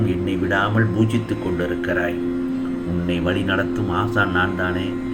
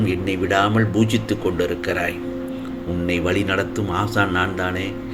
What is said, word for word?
என்னை விடாமல் பூஜித்து கொண்டிருக்கிறாய். உன்னை வழி நடத்தும் ஆசான் நான் தானே.